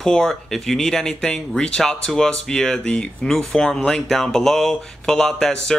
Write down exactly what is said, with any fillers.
support. If you need anything, reach out to us via the new form link down below. Fill out that survey.